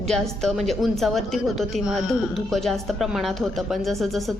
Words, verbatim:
जास्त म्हणजे उंचावरती होतो तेव्हा धु धुकं जास्त प्रमाणात होतं, पण जसं जसं